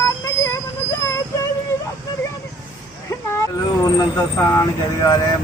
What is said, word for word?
ఉన్నంత స్థానానికి ఎదగాలి.